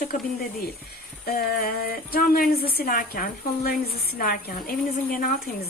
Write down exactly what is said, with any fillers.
akabinde değil. Ee, camlarınızı silerken, halılarınızı silerken, evinizin genel temizliği